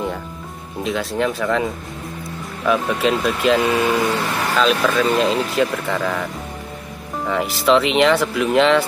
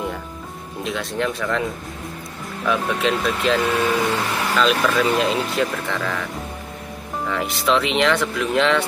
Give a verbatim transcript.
ya. Indikasinya misalkan bagian-bagian kaliper remnya ini dia berkarat. Nah, historinya sebelumnya